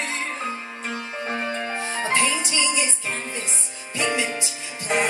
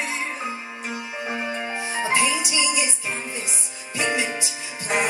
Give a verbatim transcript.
A painting is canvas, pigment, plastic.